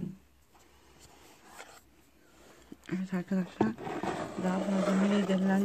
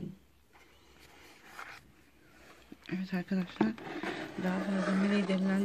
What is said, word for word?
Evet arkadaşlar, daha fazla Mile'yi denilen